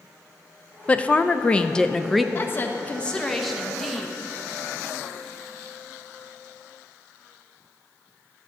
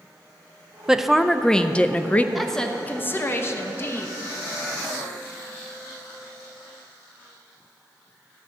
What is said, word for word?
But Farmer Green didn't agree. That's a consideration indeed.